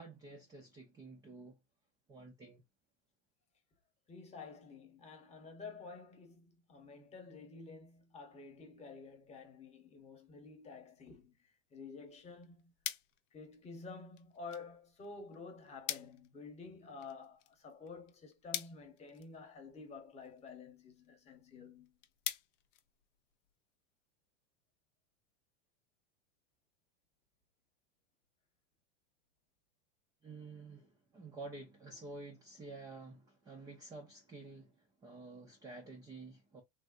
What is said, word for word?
Not just sticking to one thing. Precisely. And another point is a mental resilience. A creative career can be emotionally taxing. Rejection, criticism, or so growth happen. Building a support systems, maintaining a healthy work-life balance is essential. Mm, got it. So it's a, a mix of skill, uh, strategy,